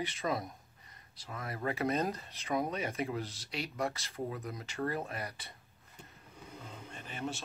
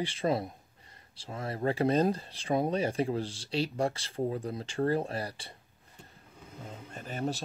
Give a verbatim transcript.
strong. So I recommend strongly. I think it was eight bucks for the material at um, at Amazon.